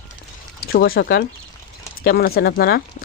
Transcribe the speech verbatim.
শুভ সকাল, কেমন আছেন আপনারা?